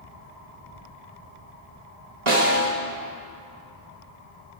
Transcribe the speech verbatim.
(no speech)